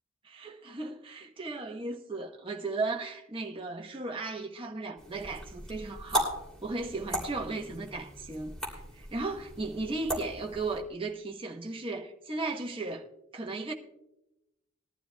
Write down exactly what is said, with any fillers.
真有意思。我觉得那个叔叔阿姨他们两个的感情非常好，我很喜欢这种类型的感情。然后你你这一点又给我一个提醒，就是现在就是可能一个